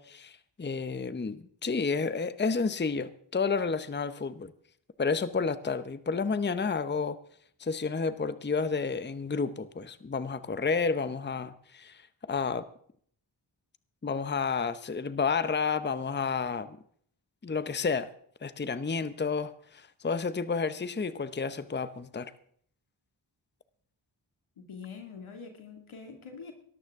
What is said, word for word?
Eh, sí, es, es- es sencillo, todo lo relacionado al fútbol, pero eso por las tardes. Y por las mañanas hago sesiones deportivas de, en grupo, pues vamos a correr, vamos a, a- vamos a hacer barras, vamos a lo que sea, estiramientos, todo ese tipo de ejercicios y cualquiera se puede apuntar. Bien, oye, qué, qué, qué bien.